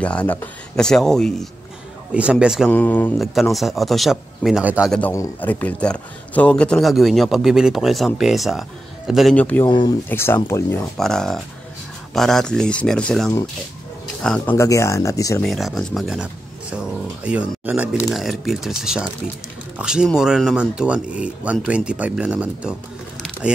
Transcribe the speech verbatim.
Hanap. Kasi ako, isang beses kang nagtanong sa auto shop, may nakita agad akong refilter. So, ganito na gagawin nyo. Pag bibili po kayo sa pyesa, dadalhin nyo po yung example nyo para, para at least meron silang uh, panggagayahan at di sila mahirapan sa maghanap. So, ayun. Nabili na air filter sa Shopee. Actually, mura lang naman to. one twenty-five lang naman to.